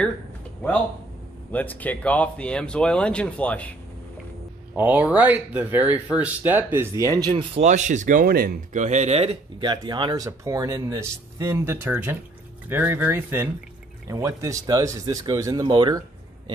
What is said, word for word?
Here, well, let's kick off the AMSOIL engine flush. All right, the very first step is the engine flush is going in. Go ahead, Ed. You got the honors of pouring in this thin detergent, very, very thin. And what this does is this goes in the motor.